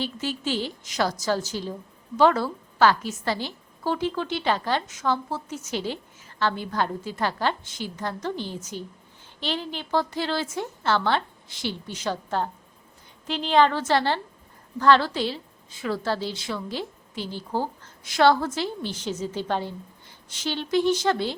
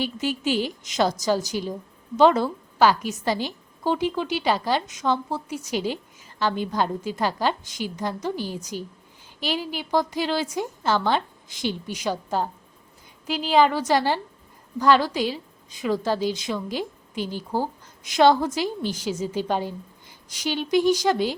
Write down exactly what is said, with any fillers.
দিক দিক দিয়ে সচ্ছল ছিল, বরং পাকিস্তানে কোটি কোটি টাকার সম্পত্তি ছেড়ে আমি ভারতে থাকার সিদ্ধান্ত নিয়েছি। এর নেপথ্যে রয়েছে আমার শিল্পী সত্তা। তিনি আরও জানান, ভারতের শ্রোতাদের সঙ্গে তিনি খুব সহজেই মিশে যেতে পারেন। শিল্পী হিসাবে